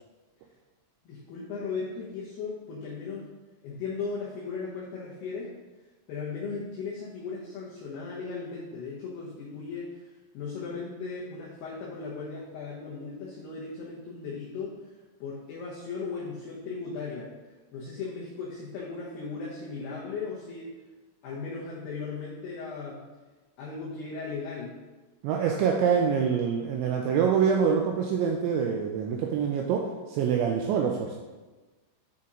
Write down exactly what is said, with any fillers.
Disculpa, Roberto, y eso, porque al menos entiendo la figura a la cual te refieres, pero al menos en Chile esa figura es sancionada legalmente. De hecho, constituye no solamente una falta por la cual debes pagar una multa, sino derechamente un delito por evasión o elusión tributaria. No sé si en México existe alguna figura asimilable o si al menos anteriormente era algo que era legal. No, es que acá en el, en el anterior gobierno del otro presidente, de, de Enrique Peña Nieto, se legalizó el outsourcing.